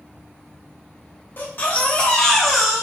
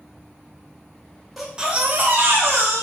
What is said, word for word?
(no speech)